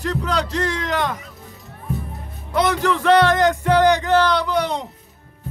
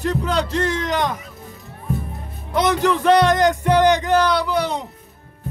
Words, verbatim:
Chifradinha, onde os ares se alegravam.